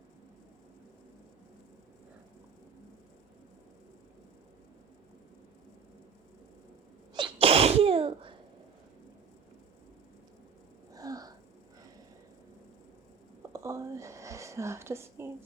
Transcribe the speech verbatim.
Oh, I have to sneeze.